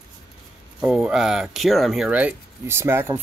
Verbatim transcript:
Oh, uh, Kira, I'm here, right? You smack him